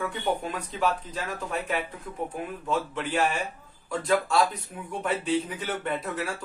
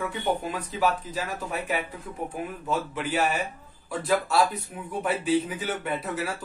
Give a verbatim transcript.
की परफॉर्मेंस की बात की जाए ना तो भाई कैरेक्टर की परफॉर्मेंस बहुत बढ़िया है। और जब आप इस मूवी को भाई देखने के लिए बैठोगे ना तो